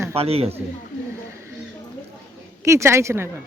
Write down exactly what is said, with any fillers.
পালিয়ে গেছে। কি চাইছেন এখন?